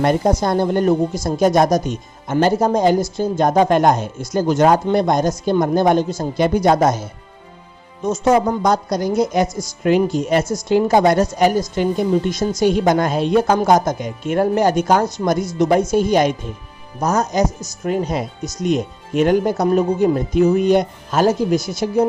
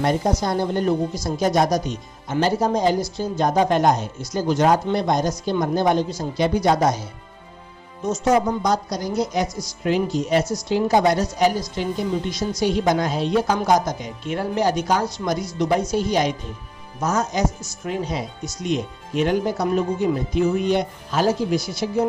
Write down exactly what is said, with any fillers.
America से आने वाले लोगों की संख्या ज़्यादा थी। अमेरिका में एलिस स्ट्रेन ज़्यादा फैला है, इसलिए गुजरात में वायरस के मरने वालों की संख्या भी ज़्यादा है। दोस्तों अब हम बात करेंगे एच स्ट्रेन की। एच स्ट्रेन का वायरस एल स्ट्रेन के म्यूटेशन से ही बना है। ये कम घातक है। केरल में अधिकांश मरीज दुबई से ही आए थे, वहाँ एच स्ट्रेन है, इसलिए केरल में कम लोगों की मृत्यु हुई है। हालांकि विशेषज्ञों